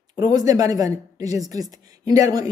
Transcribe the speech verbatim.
urongozi nembani vani leJesus Christ.